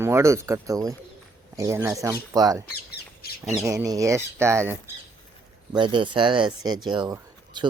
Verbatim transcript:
મોડું જ કરતો હોય. એના સંપાલ અને એની હેરસ્ટાઈલ બધું સરસ છે. જેવો